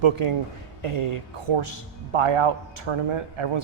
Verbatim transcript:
booking a course buyout tournament. Everyone's